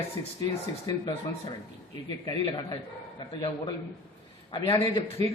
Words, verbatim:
Sixteen sixteen plus one seventeen, एक एक carry लगाता है करता जाओ ओरल भी। अब यहाँ जब थ्री